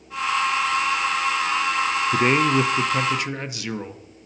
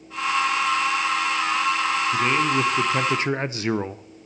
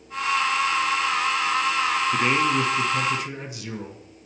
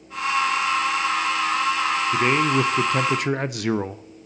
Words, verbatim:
Today with the temperature at zero.